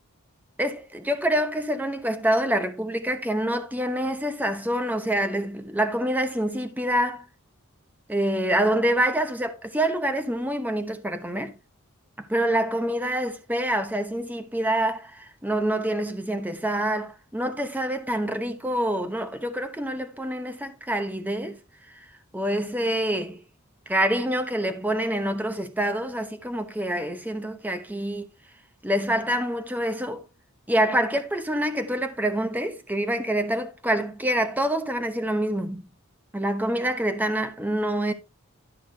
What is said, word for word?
Es- yo creo que es el único estado de la República que no tiene ese sazón, o sea, le- la comida es insípida, eh, a donde vayas, o sea, sí hay lugares muy bonitos para comer, pero la comida es fea, o sea, es insípida, no, no tiene suficiente sal, no te sabe tan rico, no, yo creo que no le ponen esa calidez o ese cariño que le ponen en otros estados, así como que eh, siento que aquí les falta mucho eso. Y a cualquier persona que tú le preguntes que viva en Querétaro, cualquiera, todos te van a decir lo mismo. La comida queretana no es.